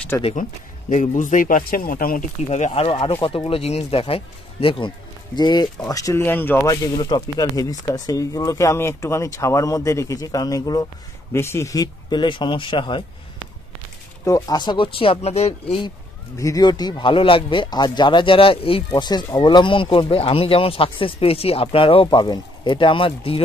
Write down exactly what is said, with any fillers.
এটা দেখুন, দেখুন বুঝতেই পারছেন মোটামুটি কিভাবে। আরও আরও কতগুলো জিনিস দেখায় দেখুন, যে অস্ট্রেলিয়ান জবা যেগুলো টপিক্যাল হেবিস্কাস সেইগুলোকে আমি একটুখানি ছাওয়ার মধ্যে রেখেছি, কারণ এগুলো বেশি হিট পেলে সমস্যা হয়। তো আশা করছি আপনাদের এই ভিডিওটি ভালো লাগবে, আর যারা যারা এই প্রসেস অবলম্বন করবে আমি যেমন সাকসেস পেয়েছি আপনারাও পাবেন, এটা আমার দৃঢ়